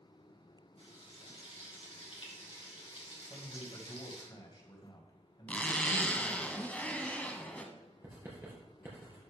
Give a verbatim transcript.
Suddenly the door crashed without. And